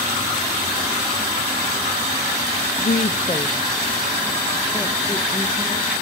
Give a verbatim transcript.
Please stay.